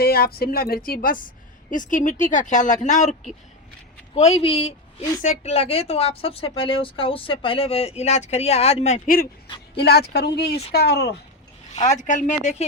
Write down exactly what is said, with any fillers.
आप शिमला मिर्ची बस इसकी मिट्टी का ख्याल रखना, और कोई भी इंसेक्ट लगे तो आप सबसे पहले उसका उससे पहले इलाज करिए। आज मैं फिर इलाज करूंगी इसका, और आजकल में देखिए